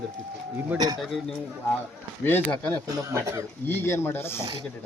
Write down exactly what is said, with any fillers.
Immediate ಆಗಿ ನೀವು wage ಹಾಕನೆ fill up ಮಾಡ್ತೀರಿ. ಈಗ ಏನು ಮಾಡ್ಯಾರ ಕಾಂಪ್ಲಿಕೇಟೆಡ್